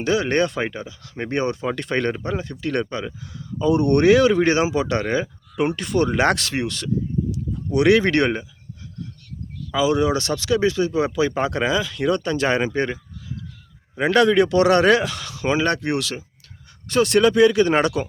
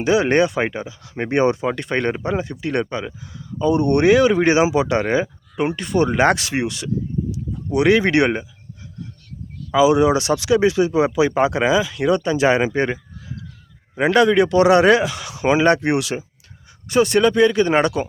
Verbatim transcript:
வந்து lay off ஆகிட்டார். Maybe அவர் forty ஃபைவ்ல இருப்பார் இல்லை ஃபிஃப்டியில் இருப்பார். அவர் ஒரே ஒரு வீடியோ தான் போட்டார், டுவெண்ட்டி ஃபோர் லேக்ஸ் வியூஸ் ஒரே வீடியோவில். அவரோட சப்ஸ்கிரைபர்ஸ் போய் போய் பார்க்குறேன் இருபத்தஞ்சாயிரம் பேர். ரெண்டாவது வீடியோ போடுறாரு ஒன் லேக் வியூஸு. ஸோ சில பேருக்கு இது நடக்கும்.